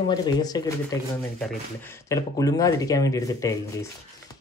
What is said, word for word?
Waste ഒക്കെ എടുത്തിട്ടേക്കുന്നതെന്ന് എനിക്കറിയത്തില്ല. ചിലപ്പോൾ കുലുങ്ങാതിരിക്കാൻ വേണ്ടി എടുത്തിട്ടായിരിക്കും ഗൈസ്.